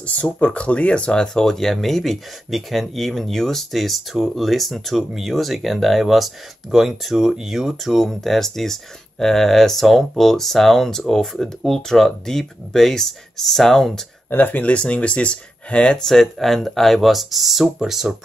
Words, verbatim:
super clear. So I thought, yeah, maybe we can even use this to listen to music. And I was going to YouTube. There's this uh, sample sounds of ultra deep bass sound, and I've been listening with this headset, and I was super surprised